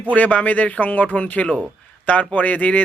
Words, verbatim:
পুরে বামেদের সংগঠন ছিল। তারপরে ধীরে